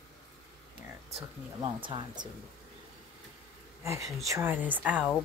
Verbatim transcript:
It took me a long time to actually try this out.